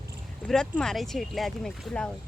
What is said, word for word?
વ્રત મારે છે એટલે આજે મેં કીધું લાવો